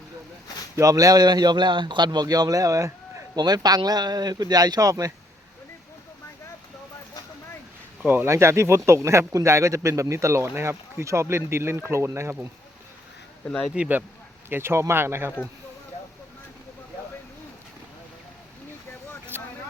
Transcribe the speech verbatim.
ยอมแล้วใช่ไหมยอมแล้วควันบอกยอมแล้วไหมผมไม่ฟังแล้วคุณยายชอบไหมก็หลังจากที่ฝนตกนะครับคุณยายก็จะเป็นแบบนี้ตลอดนะครับคือชอบเล่นดินเล่นโคลนนะครับผมเป็นอะไรที่แบบแกชอบมากนะครับผม